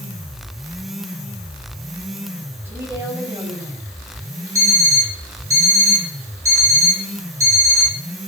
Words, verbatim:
Video video.